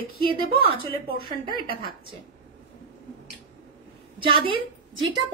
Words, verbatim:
দেখিয়ে দেবো আঁচলের পোর্শনটা এটা থাকছে। যাদের যেটা